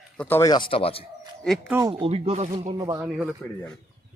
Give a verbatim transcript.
তো তবে গাছটা বাঁচে। একটু অভিজ্ঞতা সম্পন্ন বাগানি হলে পেরে যাবে।